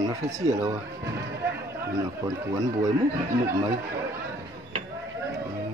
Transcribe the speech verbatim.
nó phải chia đâu, nó còn cuốn bùi múc mụn mấy.